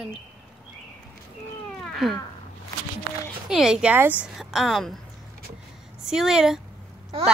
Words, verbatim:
Hmm. Anyway, guys, um, see you later.